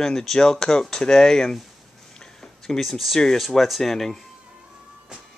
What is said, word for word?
In the gel coat today, and it's going to be some serious wet sanding.